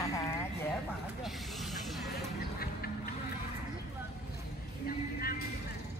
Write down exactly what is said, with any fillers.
À, dễ mà chứ.